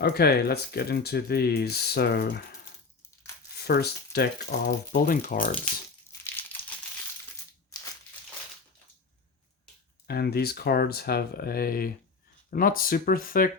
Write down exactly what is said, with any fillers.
Okay, let's get into these. So, first deck of building cards. And these cards have a, they're not super thick,